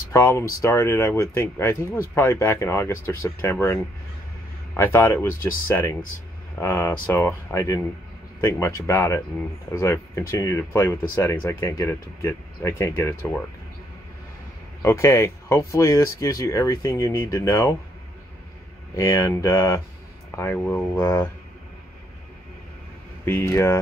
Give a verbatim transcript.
problem started, I would think, I think it was probably back in August or September, and I thought it was just settings. Uh, so I didn't think much about it, and as I continue to play with the settings, I can't get it to get I can't get it to work. Okay, hopefully this gives you everything you need to know, and uh, I will uh, be uh,